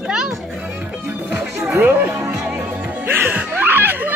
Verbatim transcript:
Go! Really?